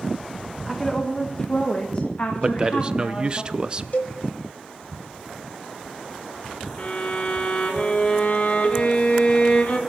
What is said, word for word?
I can overthrow it after. But that is no use to us.